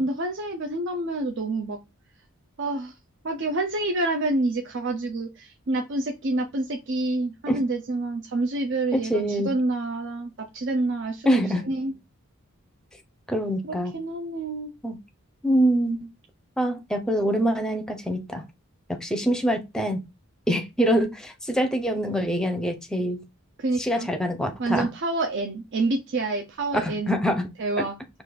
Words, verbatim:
근데 환승이별 생각만 해도 너무 막 아 하긴 환승이별하면 이제 가 가지고 "이 나쁜 새끼, 나쁜 새끼." 하면 되지만 잠수이별은 얘가 그치. 죽었나 납치됐나 알 수가 없으니 그러니까. 그렇긴 하네. 어. 음. 아, 야, 그래도 오랜만에 하니까 재밌다. 역시 심심할 땐 이런 쓰잘데기 없는 걸 얘기하는 게 제일 시간 그니까. 잘 가는 것 완전 같아. 파워 N, 엠비티아이 파워 N 대화.